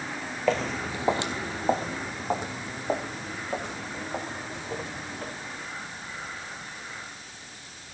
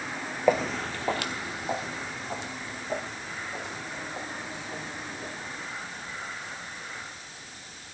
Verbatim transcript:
(no speech)